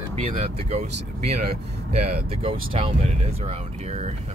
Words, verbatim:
being that the ghost, being a uh, the ghost town that it is around here.